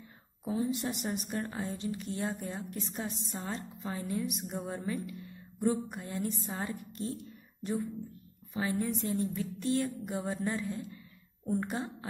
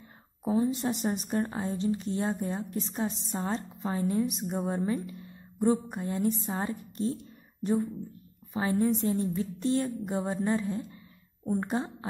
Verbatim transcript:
कौन सा संस्करण आयोजन किया गया, किसका? सार्क फाइनेंस गवर्नमेंट ग्रुप का, यानी सार्क की जो फाइनेंस यानी वित्तीय गवर्नर है उनका